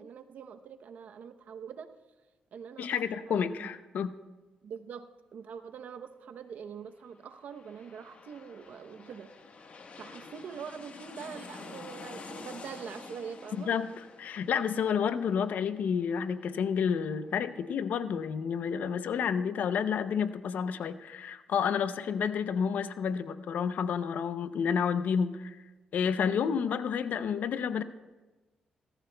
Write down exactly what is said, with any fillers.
ان انا زي ما قلت لك انا انا متعوده ان انا مفيش حاجه تحكمك. اه بالظبط متعوده ان انا بصحى بدري، يعني بصحى متاخر وبنام براحتي وكده، فحسيت اللي هو الروتين ده بتدلع شويه، فاهمه؟ بالظبط. لا بس هو برضه الوضع ليكي لوحدك كسنجل فرق كتير برضه، يعني لما تبقى مسؤولة عن بيت أولاد لا الدنيا بتبقى صعبة شوية. اه أنا لو صحيت بدري طب ما هم يصحوا بدري برضه، وراهم حضانة وراهم إن أنا أقعد بيهم، إيه فاليوم برضه هيبدأ من بدري لو بدأت